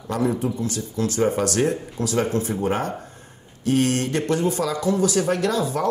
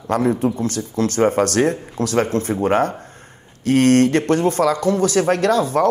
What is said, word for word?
lá no YouTube como você, como você vai fazer, como você vai configurar. E depois eu vou falar como você vai gravar